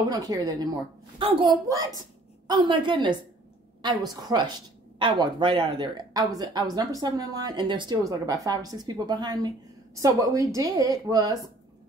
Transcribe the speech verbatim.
We don't carry that anymore. I'm going, what? Oh my goodness. I was crushed. I walked right out of there. I was I was number seven in line, and there still was like about five or six people behind me. So what we did was